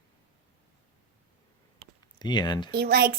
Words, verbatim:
The end. He likes